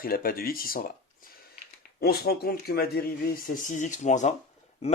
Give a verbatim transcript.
pris la patte de x, il s'en va. On se rend compte que ma dérivée, c'est six x moins un.